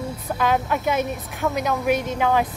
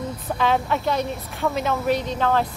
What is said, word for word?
And again, it's coming on really nice.